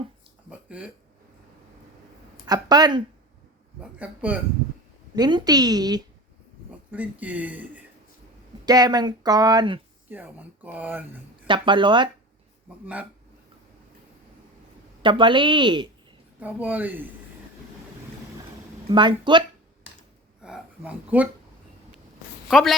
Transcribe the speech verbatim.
บักเอื้อแอปเปิ้ลบักแอปเปิ้ลลิ้นจี่บักลิ้นจี่แก้วมังกรแก้วมังกรจับปะรดบักนัดจับปะรี่จับปะรี่มังคุดมังคุดครบแล้ว